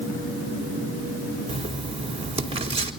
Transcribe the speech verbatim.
(no speech)